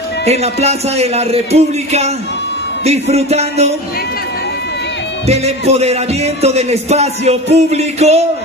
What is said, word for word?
en la Plaza de la República, disfrutando del empoderamiento del espacio público.